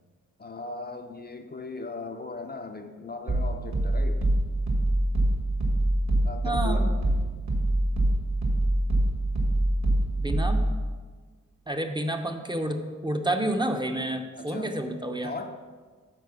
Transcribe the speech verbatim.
आ, ये कोई आ, वो है ना, लाइक नॉन लिविंग ऑब्जेक्ट है, राइट? हाँ। बिना, अरे बिना पंख के उड़ उड़ता भी हूँ ना भाई मैं, फोन कैसे उड़ता हूँ यार?